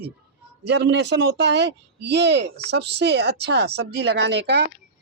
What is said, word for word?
Germination होता है। ये सबसे अच्छा सब्जी लगाने का